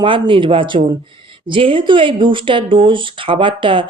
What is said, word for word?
আমার নির্বাচন। যেহেতু এই বুস্টার ডোজ খাবারটা